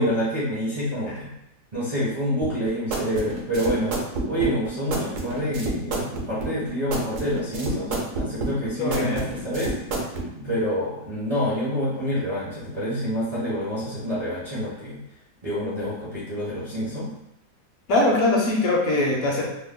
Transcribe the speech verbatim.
la verdad que me hice como que, no sé, fue un bucle ahí en mi cerebro. Pero bueno, oye, me gustó mucho igual y parte de tío, parte de los Simpsons, acepto que sí me ganaste esta vez. Pero no, yo voy con mi revancha. ¿Te parece? Si más tarde volvemos a hacer una revancha en lo que veo unos nuevos capítulos de los Simpsons. Claro, claro, sí, creo que te hace